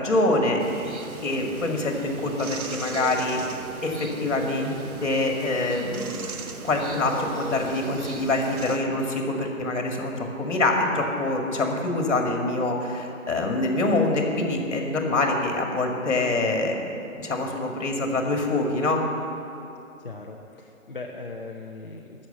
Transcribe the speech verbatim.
ragione, e poi mi sento in colpa perché magari effettivamente eh, qualcun altro può darmi dei consigli validi, però io non seguo perché magari sono troppo mirata, troppo diciamo, chiusa nel mio, eh, nel mio mondo, e quindi è normale che a volte diciamo, sono presa tra due fuochi, no? Chiaro. Beh, ehm...